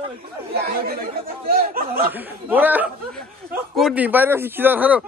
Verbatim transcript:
뭐래? 꽃이 빨리 기다려.